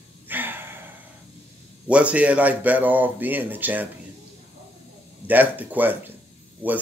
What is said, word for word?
Was Head Life better off being the champion? That's the question.